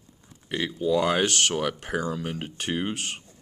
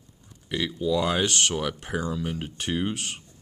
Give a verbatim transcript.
eight y's, so I pair them into twos.